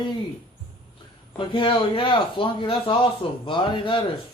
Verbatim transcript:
Hey. Like, hell yeah, Flunky, that's awesome, buddy. That is